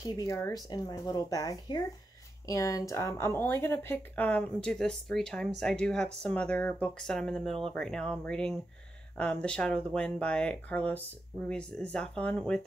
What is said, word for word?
P B Rs in my little bag here. And um, I'm only going to pick, um, do this three times. I do have some other books that I'm in the middle of right now. I'm reading um, The Shadow of the Wind by Carlos Ruiz Zafón with